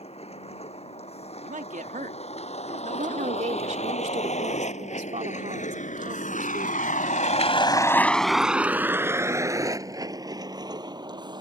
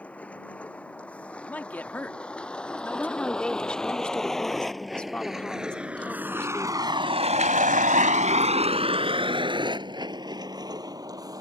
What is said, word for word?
You might get hurt. I don't know Danish. I understood it once, and his father Hans and the top speed.